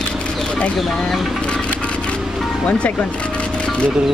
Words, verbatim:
Thank you, man. One second.